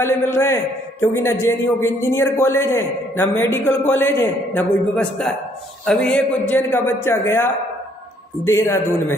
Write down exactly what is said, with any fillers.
वाले मिल रहे हैं, क्योंकि ना जेएनयू के इंजीनियर कॉलेज है, ना मेडिकल कॉलेज है, ना कोई व्यवस्था है। अभी एक उज्जैन का बच्चा गया देहरादून में,